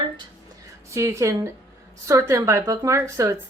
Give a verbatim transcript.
so you can sort them by bookmark. So it's